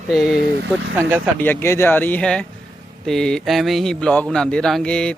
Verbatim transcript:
ਤੇ ਕੁਝ ਸੰਗਤ ਸਾਡੀ ਅੱਗੇ ਜਾ ਰਹੀ ਹੈ ਤੇ ਐਵੇਂ ਹੀ ਬਲੌਗ ਬਣਾਉਂਦੇ ਰਹਾਂਗੇ